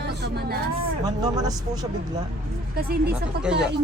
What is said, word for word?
Pagkamanas. Man, manas po siya bigla. Kasi hindi sa pagkain